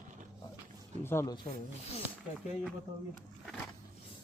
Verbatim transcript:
चलो चलो क्या क्या ये बताओ ये